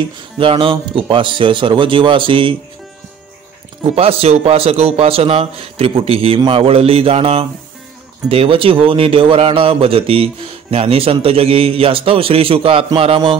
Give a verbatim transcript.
जाण उपास्य सर्व जीवासी। उपास्य उपासक उपासना त्रिपुटी ही मावळली जाणा। देवची होनी देवराणा भजती ज्ञानी संत जगी। यास्तव श्री शुक आत्माराम